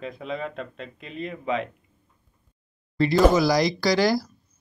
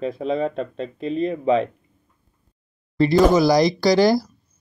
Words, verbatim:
कैसा लगा तब तक के लिए बाय। वीडियो को लाइक करें।